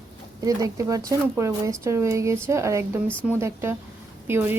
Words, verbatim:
এটা দেখতে পাচ্ছেন উপরে ওয়েস্টার হয়ে গেছে আর একদম স্মুথ একটা পিওর